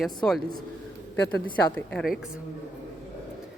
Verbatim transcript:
Solis п'ятдесят ар ікс.